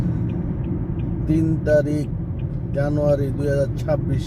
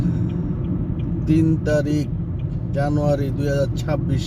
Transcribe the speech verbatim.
তিন তারিখ জানুয়ারি দুই হাজার ছাব্বিশ